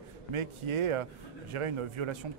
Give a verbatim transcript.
mais qui est, euh, je dirais, une violation de